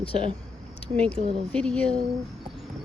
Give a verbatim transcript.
to make a little video